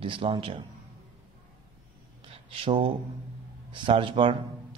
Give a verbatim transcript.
this launcher. Show search bar